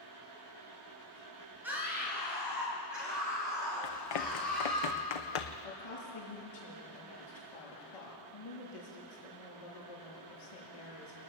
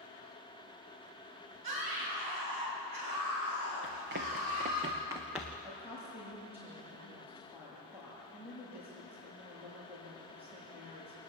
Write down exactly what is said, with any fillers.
the U-turn at Farm Park, in the distance, the lower of Saint Mary's